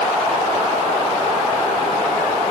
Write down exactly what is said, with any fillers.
(no speech)